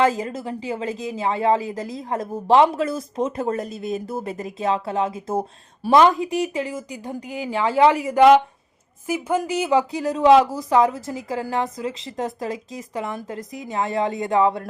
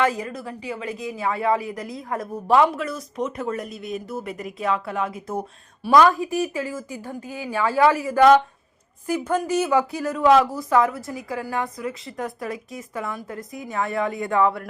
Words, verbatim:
ಎರಡು ಗಂಟೆಯ ಒಳಗೆ ನ್ಯಾಯಾಲಯದಲ್ಲಿ ಹಲವು ಬಾಂಬ್ಗಳು ಸ್ಫೋಟಗೊಳ್ಳಲಿವೆ ಎಂದು ಬೆದರಿಕೆ ಹಾಕಲಾಗಿತ್ತು. ಮಾಹಿತಿ ತಿಳಿಯುತ್ತಿದ್ದಂತೆಯೇ ನ್ಯಾಯಾಲಯದ ಸಿಬ್ಬಂದಿ, ವಕೀಲರು ಹಾಗೂ ಸಾರ್ವಜನಿಕರನ್ನ ಸುರಕ್ಷಿತ ಸ್ಥಳಕ್ಕೆ ಸ್ಥಳಾಂತರಿಸಿ ನ್ಯಾಯಾಲಯದ ಆವರಣ